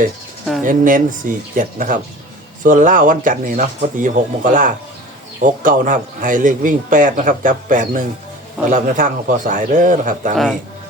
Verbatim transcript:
เน้นเน้นสี่เจ็ดนะครับส่วนล่าวันจันทร์นี่เนาะวันที่ยี่สิบหกมกราหกเก้านะครับให้เลขวิ่งแปดนะครับจับแปดหนึ่งสำหรับในทางของพอสายเด้อนะครับตามนี้